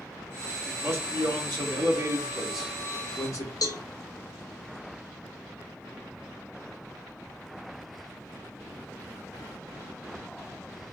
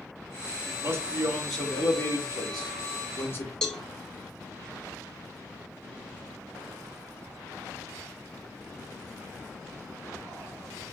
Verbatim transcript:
It must be on some elevated place, whence it came.